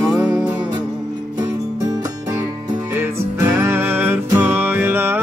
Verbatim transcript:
(no speech)